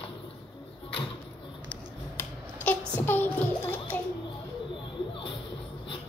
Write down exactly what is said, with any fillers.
It's eighty, I think.